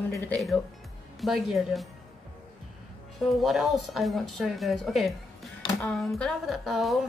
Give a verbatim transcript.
Under the ilok. Bahagia dia. So what else I want to show you guys? Okay, um, kalau apa tak tahu,